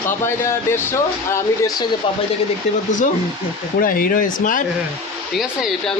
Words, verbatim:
পাপাইদা দেড়শো আর আমি দেড়শো, যে পাপাইদাকে দেখতে পাচ্ছ পুরো হিরো স্মার্ট। ঠিক আছে, এটা